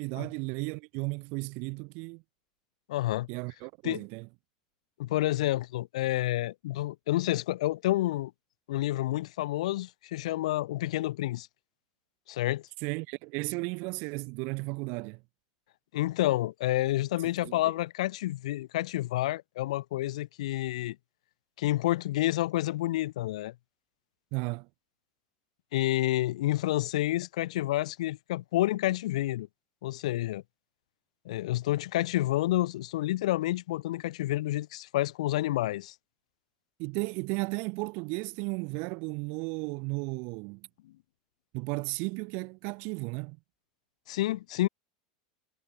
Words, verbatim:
idade, leia no idioma em que foi escrito, que, Aham. que é a melhor coisa, Te- entende? Por exemplo, é, do- eu não sei se eu tem um, um livro muito famoso que se chama O Pequeno Príncipe, certo? Sei, esse eu li em francês durante a faculdade. Então, é, justamente a palavra cative- cativar é uma coisa que, que em português é uma coisa bonita, né? Ah, E em francês, cativar significa pôr em cativeiro. Ou seja, é, eu estou te cativando, eu estou literalmente botando em cativeiro do jeito que se faz com os animais. e tem, e tem até em português, tem um verbo no, no, no particípio que é cativo, né? Sim, sim.